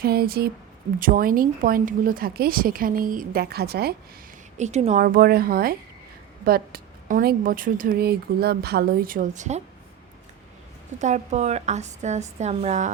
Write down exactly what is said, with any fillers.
এখানে যে জয়নিং পয়েন্টগুলো থাকে সেখানেই দেখা যায়, একটু নড়বড়ে হয়, বাট অনেক বছর ধরে এগুলো ভালোই চলছে। তো তারপর আস্তে আস্তে আমরা